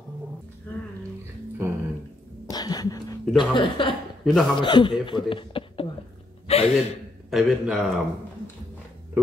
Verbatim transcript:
Hi. You know how you know how much I pay for this? I went I went um